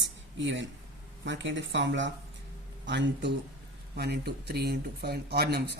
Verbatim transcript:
Even. మనకేంటి formula one two one into three into five odd numbers